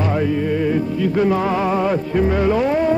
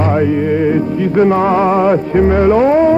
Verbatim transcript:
Ai, ci znaci melon